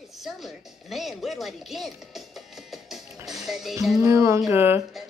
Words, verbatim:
It's summer. Man, where do I begin? No longer